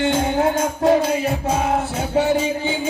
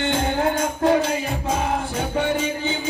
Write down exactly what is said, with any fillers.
శబరికి